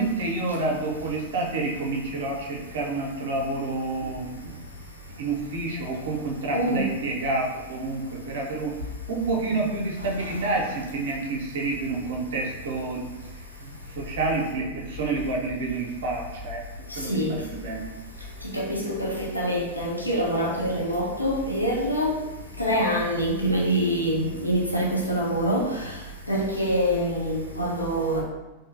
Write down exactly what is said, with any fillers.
Io ora dopo l'estate ricomincerò a cercare un altro lavoro in ufficio o con contratto da impiegato comunque, per avere un, un pochino più di stabilità e sentirmi anche inserito in un contesto sociale in cui le persone le guardo e le vedo in faccia, ecco, quello sì, che sta bene. Ti capisco perfettamente, anch'io ho lavorato in remoto per tre anni prima di iniziare questo lavoro, perché quando